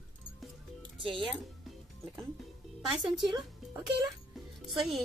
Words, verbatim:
这样，你看，摆上去了 ，OK 了。所以